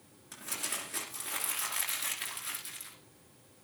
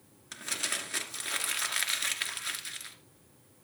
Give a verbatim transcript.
(no speech)